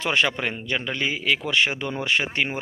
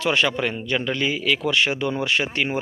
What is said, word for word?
वर्षापर्यंत जनरली एक वर्ष दोन वर्ष तीन वर्ष